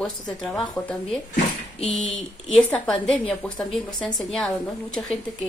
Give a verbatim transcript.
puestos de trabajo también, y, y esta pandemia pues también nos ha enseñado, ¿no? Mucha gente que